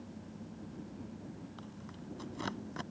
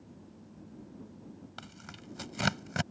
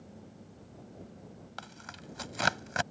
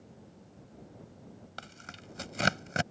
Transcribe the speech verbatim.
(no speech)